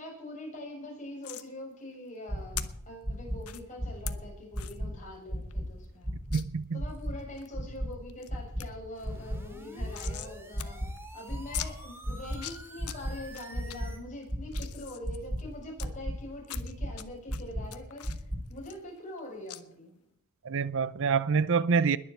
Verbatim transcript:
मैं पूरे टाइम बस यही सोच रही हूँ कि अभी बोबी का चल रहा था कि बोबी ने उधार ले रखे थे उसमें, तो मैं पूरा टाइम सोच रही हूँ बोबी के साथ क्या हुआ होगा, बोबी घर आया होगा। अभी मैं रह ही नहीं पा रही हूँ जाने बिना, मुझे इतनी फिक्र हो रही है, जबकि मुझे पता है कि वो टीवी के अंदर के किरदार है, पर मुझे फिक्र हो रही है उनकी। अरे बाप रे, आपने तो अपने रियल